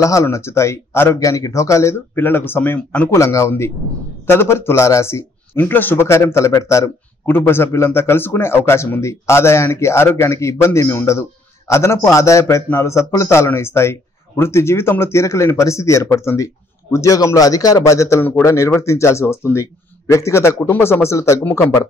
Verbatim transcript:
సలహాలు నచ్చుతాయి. ఆరోగ్యానికి ఢోకా లేదు. పిల్లలకు సమయం అనుకూలంగా ఉంది. తదుపరి తులారాశి. ఇంట్లో శుభకార్యం తలపెడతారు. కుటుంబ సభ్యులంతా కలుసుకునే అవకాశం ఉంది. ఆదాయానికి ఆరోగ్యానికి ఇబ్బంది ఏమీ ఉండదు. అదనపు ఆదాయ ప్రయత్నాలు సత్ఫలితాలను ఇస్తాయి. వృత్తి జీవితంలో తీరకలేని పరిస్థితి ఏర్పడుతుంది. ఉద్యోగంలో అధికార బాధ్యతలను కూడా నిర్వర్తించాల్సి వస్తుంది. వ్యక్తిగత కుటుంబ సమస్యలు తగ్గుముఖం పడతాయి.